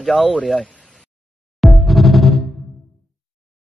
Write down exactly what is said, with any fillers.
ਜਾ ਹੋ ਰਿਹਾ ਹੈ।